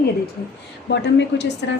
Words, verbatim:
ये देखिए बॉटम में कुछ इस तरह